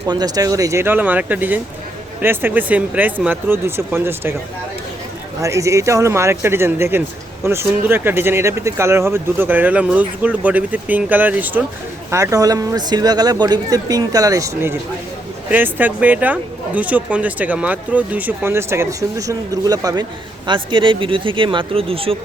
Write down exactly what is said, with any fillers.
পঞ্চাশ টাকা করে। এই যে এটা হলো আরেকটা ডিজাইন, প্রাইস থাকবে সেম প্রাইস মাত্র দুশো পঞ্চাশ টাকা। আর এই যে এটা হলো আরেকটা ডিজাইন, দেখেন কোনো সুন্দর একটা ডিজাইন। এটা ভিতরে কালার হবে দুটো কালার, এটা হলাম রোজ গোল্ড বডি ভিতরে পিঙ্ক কালার স্টোন, আর এটা হলাম সিলভার কালার বডি ভিতরে পিঙ্ক কালার স্টোন। এই যে প্রাইস থাকবে এটা দুশো পঞ্চাশ টাকা, মাত্র দুশো পঞ্চাশ টাকা। সুন্দর সুন্দর দুগুলো পাবেন আজকের এই ভিডিও থেকে মাত্র দুশো